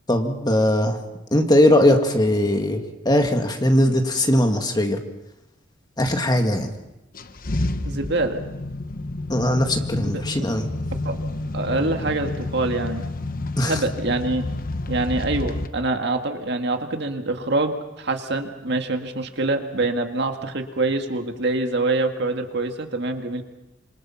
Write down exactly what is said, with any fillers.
طب آه، انت ايه رأيك في اخر افلام نزلت في السينما المصرية؟ اخر حاجة يعني. زبالة. آه، نفس الكلام، وحشين قوي. أقل حاجة تقال يعني. هبل يعني. يعني أيوه أنا أعتقد يعني أعتقد إن الإخراج اتحسن، ماشي، مفيش مشكلة، بقينا بنعرف تخرج كويس وبتلاقي زوايا وكوادر كويسة، تمام، جميل.